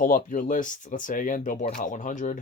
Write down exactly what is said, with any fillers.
pull up your list. Let's say again, Billboard Hot one hundred.